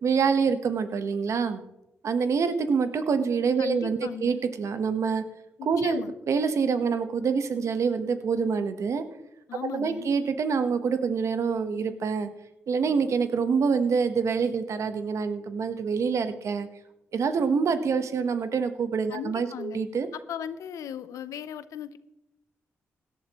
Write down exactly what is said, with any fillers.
விழாலயே இருக்க மாட்டோம் இல்லைங்களா? அந்த நேரத்துக்கு மட்டும் கொஞ்சம் இடைவெளி வந்து கண்டிப்பாங்க. கேட்டுக்கலாம். நம்ம கூட நிச்சயமா. வேலை செய்றவங்க நமக்கு உதவி செஞ்சாலே வந்து போதுமானது. அப்ப அந்த ஆமாங்க. மாரி கேட்டுட்டு நான் அவங்க கூட கொஞ்ச நேரம் இருப்பேன். இல்லன்னா இன்னைக்கு எனக்கு ரொம்ப வந்து இது வேலைகள் தராதீங்க. நான் இன்னைக்கு மாதிரி வெளியில இருக்கேன். ஏதாவது ரொம்ப அத்தியாவசியம்னா மட்டும் என்ன கூப்பிடுங்க. அந்த மாரி கண்டிப்பாங்க. சொல்லிட்டு அப்ப வந்து அ வேற ஒருத்தவங்க கிட்ட